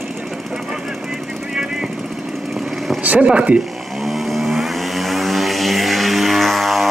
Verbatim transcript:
C'est parti.